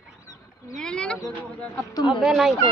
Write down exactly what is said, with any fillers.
अब तुम